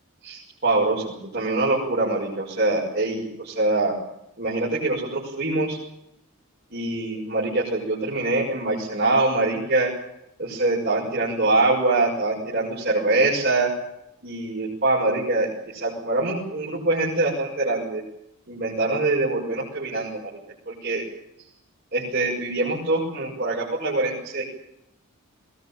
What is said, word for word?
Wow, bro, también una locura, marica. O sea, ey, o sea, imagínate que nosotros fuimos y, marica, o sea, yo terminé envaicenado, marica. O sea, estaban tirando agua, estaban tirando cerveza y, pa, marica, y, o sea, como éramos un grupo de gente bastante grande, inventaron de devolvernos caminando, marica, porque este, vivíamos todos como por acá por la cuarenta y seis.